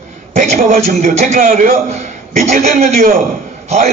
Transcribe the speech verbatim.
Peki babacığım diyor. Tekrar arıyor. Bitirdin mi diyor. Hayır